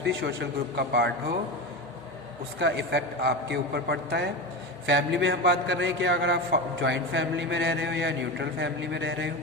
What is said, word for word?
भी social group का part हो उसका इफ़ेक्ट आपके ऊपर पड़ता है। फैमिली में हम बात कर रहे हैं कि अगर आप जॉइंट फैमिली में रह रहे हो या न्यूट्रल फैमिली में रह रहे हो,